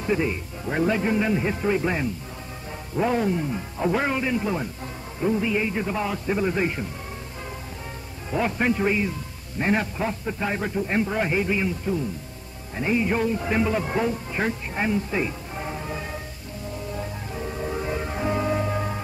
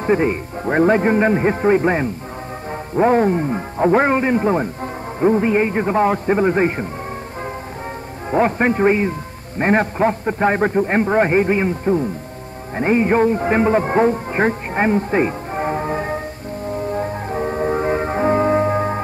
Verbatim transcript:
City, where legend and history blend. Rome, a world influence through the ages of our civilization. For centuries, men have crossed the Tiber to Emperor Hadrian's tomb, an age-old symbol of both church and state.